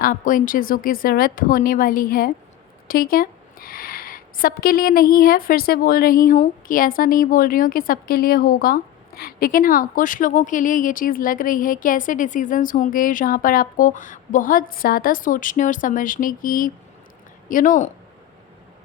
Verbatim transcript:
आपको इन चीज़ों की ज़रूरत होने वाली है, ठीक है। सबके लिए नहीं है, फिर से बोल रही हूँ कि ऐसा नहीं बोल रही हूँ कि सबके लिए होगा, लेकिन हाँ कुछ लोगों के लिए ये चीज़ लग रही है कि ऐसे डिसीजंस होंगे जहाँ पर आपको बहुत ज़्यादा सोचने और समझने की यू नो